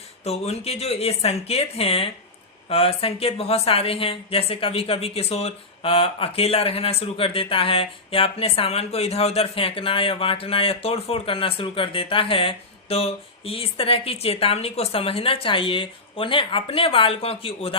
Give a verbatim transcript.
तो उनके जो ये संकेत हैं, आ, संकेत बहुत सारे हैं। जैसे कभी कभी किशोर आ, अकेला रहना शुरू कर देता है, या अपने सामान को इधर उधर फेंकना या बांटना या तोड़फोड़ करना शुरू कर देता है। तो इस तरह की चेतावनी को समझना चाहिए। उन्हें अपने बालकों की